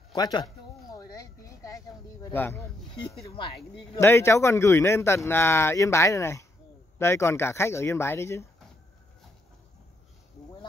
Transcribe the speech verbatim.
Quá chuẩn. Vâng. Đây cháu còn gửi lên tận à, Yên Bái này này. Đây còn cả khách ở Yên Bái đấy chứ.